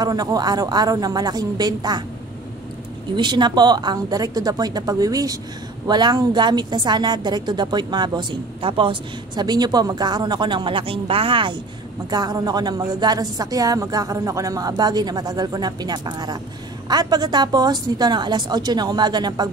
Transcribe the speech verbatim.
Karoon ako araw-araw na malaking benta. I-wish na po ang direct to the point na pag-wish. Walang gamit na sana, direct to the point mga bossing. Tapos, sabihin nyo po, magkakaroon ako ng malaking bahay. Magkakaroon ako ng magagarang sasakyan. Magkakaroon ako ng mga bagay na matagal ko na pinapangarap. At pagkatapos nito ng alas otso ng umaga ng pag